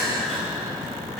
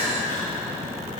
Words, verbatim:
(no speech)